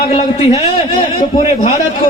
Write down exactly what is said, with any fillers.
आग लगती है तो पूरे भारत को